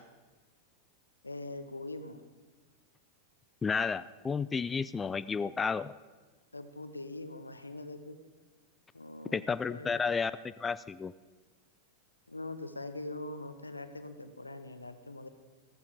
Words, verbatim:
Nada, puntillismo, equivocado. El puntillismo, imagínate tú. No, Esta pregunta era de arte clásico. no, tú sabes que yo no sé el arte contemporáneo, el arte moderno.